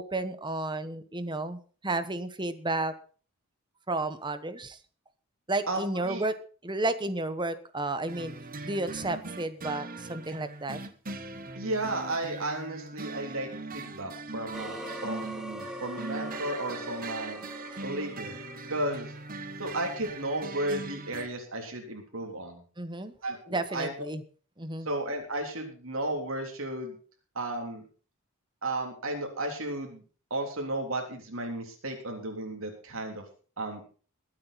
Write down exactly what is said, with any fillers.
open on, you know, having feedback from others? Like in your Okay. work, like in your work, uh, I mean, do you accept feedback, something like that? Yeah, I honestly I like feedback from a from from a mentor or from my colleague, because so I can know where the areas I should improve on. Mm-hmm. And I Definitely. Mm-hmm. so and I should know where should um um I know I should also know what is my mistake on doing that kind of um